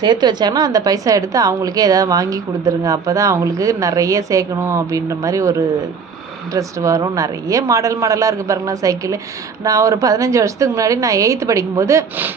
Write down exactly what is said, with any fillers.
சேர்த்து வச்சாங்கன்னா அந்த பைசா எடுத்து அவங்களுக்கே ஏதாவது வாங்கி கொடுத்துருங்க. அப்போ தான் அவங்களுக்கு நிறைய சேர்க்கணும் அப்படின்ற மாதிரி ஒரு இன்ட்ரெஸ்ட் வரும். நிறைய மாடல் மாடலாக இருக்குது பாருங்களா சைக்கிள். நான் ஒரு பதினஞ்சு வருஷத்துக்கு முன்னாடி நான் எயித்து படிக்கும்போது